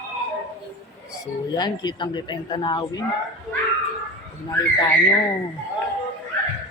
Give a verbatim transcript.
So yan, kitang kita yung tanawin. Kung nakita nyo,